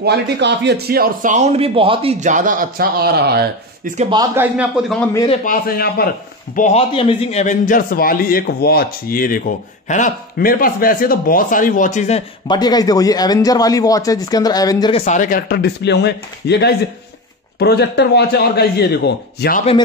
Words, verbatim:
Quality काफी अच्छी है और साउंड भी बहुत ही ज्यादा अच्छा आ रहा है। इसके बाद गाइज मैं आपको दिखाऊंगा, मेरे पास है यहाँ पर बहुत ही अमेजिंग एवेंजर्स वाली एक वॉच, ये देखो है ना। मेरे पास वैसे तो बहुत सारी वॉचेज हैं, बट ये गाइज देखो ये एवेंजर वाली वॉच है जिसके अंदर एवेंजर के सारे कैरेक्टर डिस्प्ले होंगे। ये गाइज प्रोजेक्टर वॉच है और गाइज ये देखो यहाँ पे